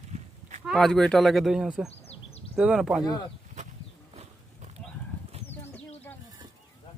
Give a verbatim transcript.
हाँ। पाँच गो ईटा लगे दो यहाँ से, दे दो ना पाँच गो।